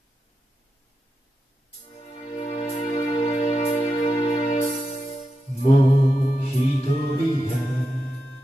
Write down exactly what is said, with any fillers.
もう一人で